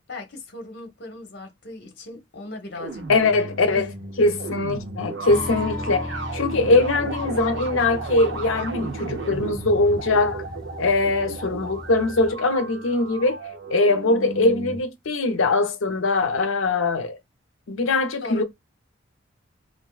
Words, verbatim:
Belki sorumluluklarımız arttığı için ona birazcık Evet, evet, kesinlikle, kesinlikle. Çünkü evlendiğimiz zaman illaki yani hani çocuklarımız da olacak, e, sorumluluklarımız da olacak ama dediğin gibi e, burada evlilik değil de aslında e, birazcık doğru.